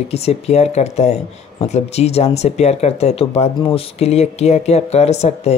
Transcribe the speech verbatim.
किसे प्यार करता है, मतलब जी जान से प्यार करता है, तो बाद में उसके लिए क्या क्या कर सकता है